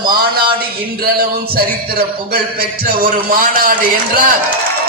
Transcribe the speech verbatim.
மாநாடு இன்றளவும் சரித்திர புகழ் பெற்ற ஒரு மாநாடு என்றால்